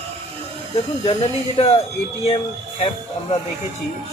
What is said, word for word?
দেখুন জেনারেলি যেটা এটিএম থ্যাফট আমরা দেখেছি